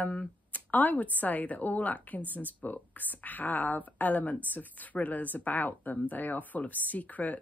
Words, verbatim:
Um, I would say that all Atkinson's books have elements of thrillers about them. They are full of secrets.